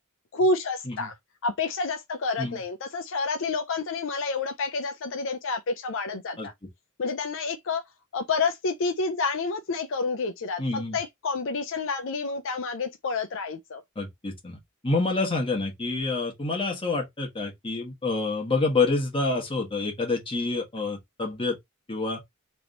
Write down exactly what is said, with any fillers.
खुश हं, असता. हं. अपेक्षा जास्त करत हं. नाही. तसंच शहरातली लोकांचं नाही, मला एवढं पॅकेज असलं तरी त्यांच्या अपेक्षा वाढत जातात. अगदी. म्हणजे त्यांना एक अ, परिस्थितीची जाणीवच नाही करून घ्यायची राहत. हं, फक्त हं. एक कॉम्पिटिशन लागली, मग त्यामागेच पळत राहायचं. अगदीच ना. मग मला सांगा ना, की अ, तुम्हाला असं वाटतं का, की अ, बघा बरेचदा असं होतं एखाद्याची अ, तब्येत किंवा